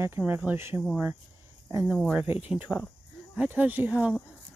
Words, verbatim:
American Revolutionary War and the War of eighteen twelve. That tells you how